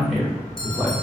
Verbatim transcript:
here. Reflect.